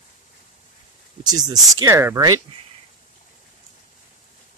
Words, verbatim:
which is the scarab, right?